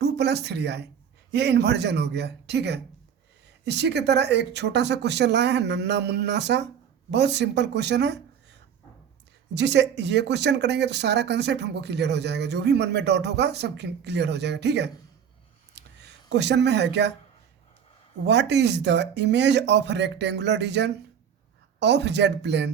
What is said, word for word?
Two plus three आई, ये inversion हो गया। ठीक है, इसी की तरह एक छोटा सा क्वेश्चन लाया है, नन्ना मुन्ना सा, बहुत सिंपल क्वेश्चन है, जिसे ये क्वेश्चन करेंगे तो सारा कंसेप्ट हमको क्लियर हो जाएगा, जो भी मन में डाउट होगा सब क्लियर हो जाएगा। ठीक है, क्वेश्चन में है क्या, what is the image of rectangular reason of Z plane